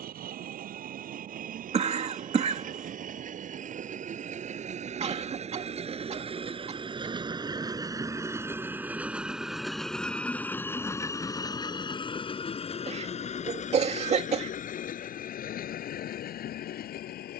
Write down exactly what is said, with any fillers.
(no speech)